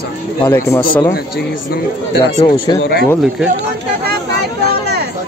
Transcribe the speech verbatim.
Aleyküm assalam. Yaxshi o'sha. Bo'ldi uka.